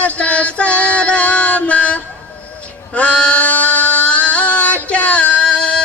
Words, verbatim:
Sarama